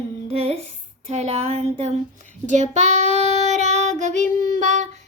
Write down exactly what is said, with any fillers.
स्थलान्तं जपारागविम्बा